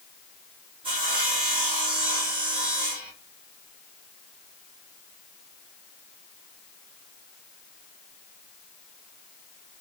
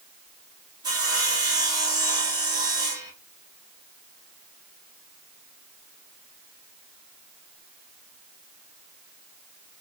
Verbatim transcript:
(no speech)